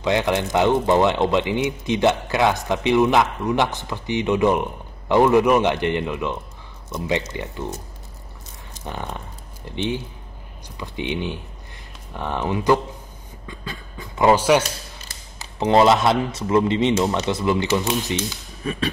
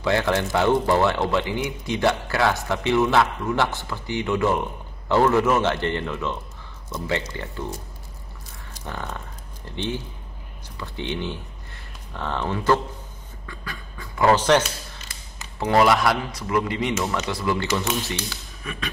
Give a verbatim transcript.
Supaya kalian tahu bahwa obat ini tidak keras tapi lunak, lunak seperti dodol. Tahu dodol nggak? Jajan dodol, lembek dia tuh. Nah, jadi seperti ini. Nah, untuk proses pengolahan sebelum diminum atau sebelum dikonsumsi